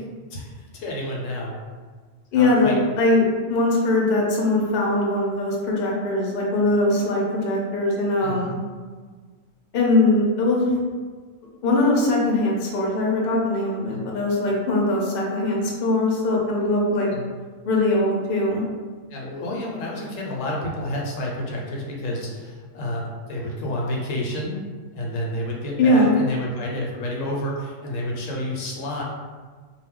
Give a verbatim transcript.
to anyone now. Yeah, Um, I I once heard that someone found one of those projectors, like one of those slide projectors and, um Mhm. and it was one of those secondhand stores, I forgot the name of it, but it was, like, one of those secondhand stores, so it looked, like, really old too. Yeah, w well, yeah, when I was a kid, a lot of people had slide projectors because, um, they would go on vacation, and then they would get back, Yeah. and they would invite everybody over, and they would show you sli